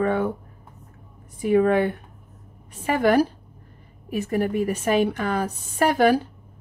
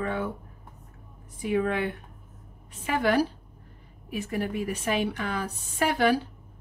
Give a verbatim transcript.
zero, zero, seven is going to be the same as seven